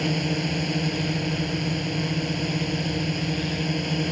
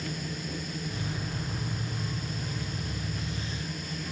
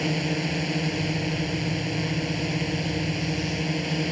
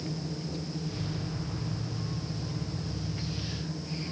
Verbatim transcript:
(no speech)